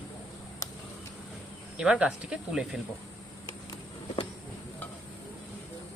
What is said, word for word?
এবার গাছটিকে তুলে ফেলবো।